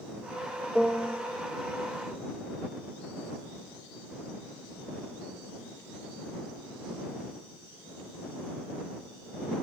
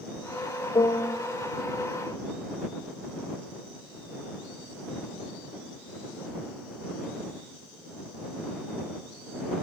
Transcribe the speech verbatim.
(no speech)